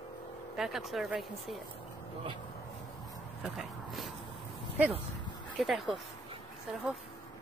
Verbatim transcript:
Back up so everybody can see it. Okay. Piggles, get that hoof. Is that a hoof?